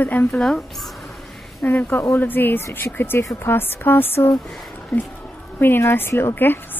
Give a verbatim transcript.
with envelopes. And they've got all of these which you could do for parcel to parcel, and really nice little gifts.